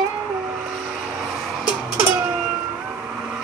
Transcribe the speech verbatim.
(no speech)